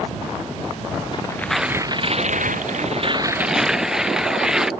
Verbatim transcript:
(no speech)